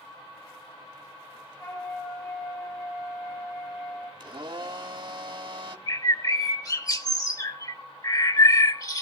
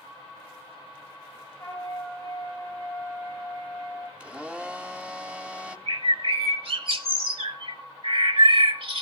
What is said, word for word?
(no speech)